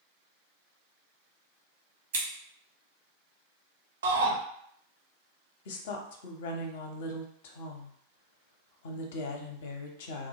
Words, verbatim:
His thoughts were running on little Tom, on the dead and buried child.